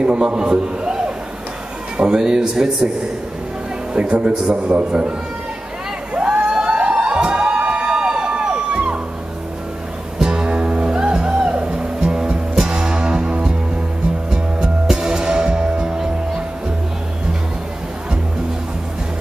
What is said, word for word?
wir machen will. Und wenn ihr das mitsingt, dann können wir zusammen laut werden.